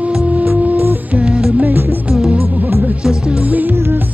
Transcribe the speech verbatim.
Gotta make a score just to read.